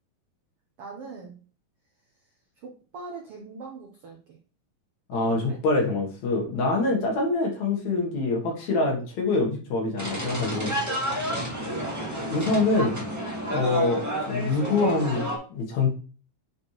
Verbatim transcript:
나는 족발에 쟁반국수 할게. 아, 너는? 족발에 장국수. 나는 짜장면에 탕수육이 확실한 최고의 음식 조합이지 않나 생각하고, 우선은 어, 무고한 이 전,